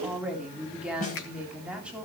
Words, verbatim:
already. We began to make a natural